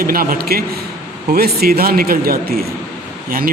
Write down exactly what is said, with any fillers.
बिना भटके हुए सीधा निकल जाती है। यानी